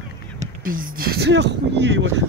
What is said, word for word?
Пиздец, я охуею.